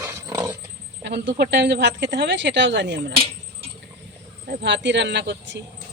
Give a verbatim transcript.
এখন দুপুর টাইমে যে ভাত খেতে হবে সেটাও জানি আমরা, তাই ভাতই রান্না করছি।